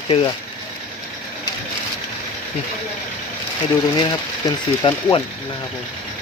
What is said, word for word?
เจอนี่ให้ดูตรงนี้นะครับเป็นสีตันอ้วนนะครับผม